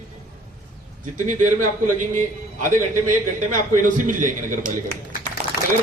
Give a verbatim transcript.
जितनी देर में आपको लगेंगे, आधे घंटे में, एक घंटे में आपको एनओसी मिल जाएंगे नगर पालिका में।